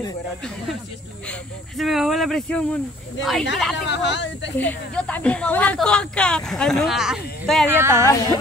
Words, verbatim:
Se me bajó la presión, mono. Ay, espérate, yo también me aguanto. ¡Una coca! Ah, no. Estoy a dieta, ¿vale?